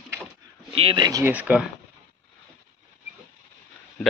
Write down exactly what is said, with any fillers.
ये देखिए इसका